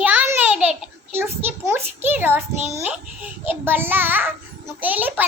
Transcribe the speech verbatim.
ध्यान नहीं देते। फिर उसकी पूंछ की रोशनी में ये बल्ला नुकीली